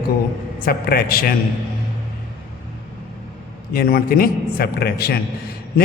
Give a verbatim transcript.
subtraction ಏನು ಮಾಡ್ತೀನಿ subtraction